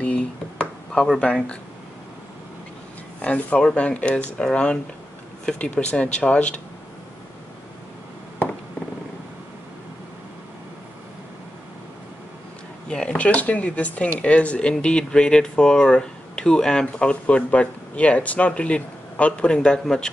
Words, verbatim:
the power bank, and the power bank is around fifty percent charged. Yeah, interestingly, this thing is indeed rated for two amp output, but yeah, it's not really outputting that much